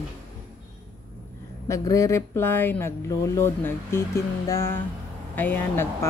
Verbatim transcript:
Nagre-reply, naglo-load, nagtitinda. Ayan, nagpa